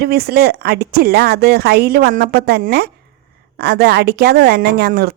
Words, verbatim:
First whistle അടിച്ചില്ല, അത് ഹൈയിൽ വന്നപ്പോൾ തന്നെ അത് അടിക്കാതെ തന്നെ ഞാൻ നിർത്തി.